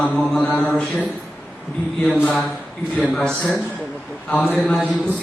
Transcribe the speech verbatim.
Mohammad Anwar Hossain, BPM বা PPM person আমাদের মাঝে